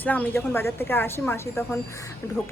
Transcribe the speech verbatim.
আমি যখন বাজার থেকে আসি মাসি তখন ঢোকে